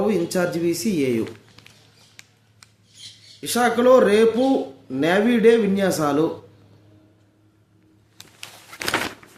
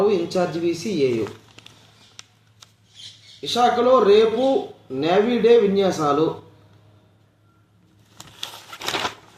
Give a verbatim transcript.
Incharge VC AU. విశాఖలో రేపు navy day విన్యాసాలు.